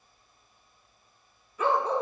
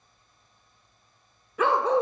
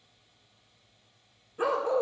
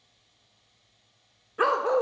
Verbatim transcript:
(no speech)